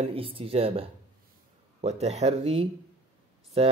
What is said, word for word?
الاستجابة وتحري